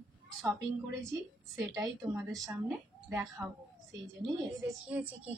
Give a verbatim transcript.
shopping করেছি সেটাই তোমাদের সামনে দেখাবো, সেই জন্যই দেখিয়েছি কি